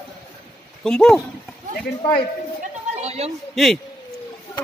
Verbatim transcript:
Tumbo. eleven five. Sayang. Eh.